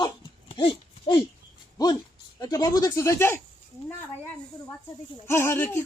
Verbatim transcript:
এই এই বোন একটা বাবু দেখছো যাইতে? না ভাইয়া আমি কোনো বাচ্চা দেখি না। হ্যাঁ হ্যাঁ কি